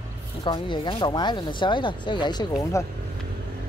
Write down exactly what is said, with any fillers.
Còn như vậy gắn đầu máy lên là xới thôi, xới gãy xới cuộn thôi.